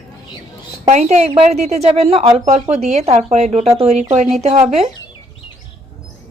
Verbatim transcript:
পানিটা একবারে দিতে যাবেন না, অল্প অল্প দিয়ে তারপরে ডোটা তৈরি করে নিতে হবে।